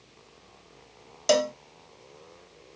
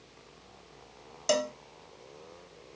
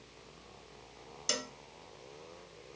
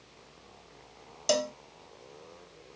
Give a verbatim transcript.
(no speech)